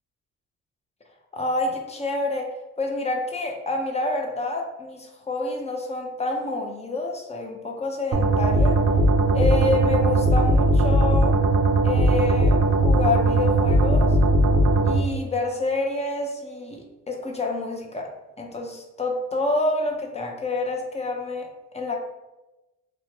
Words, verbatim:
Ay, qué chévere. Pues mira que a mí la verdad, mis hobbies no son tan movidos, soy un poco sedentaria. Eh, me gusta mucho eh, jugar videojuegos y ver series y escuchar música. Entonces, to- todo lo que tenga que ver es quedarme en la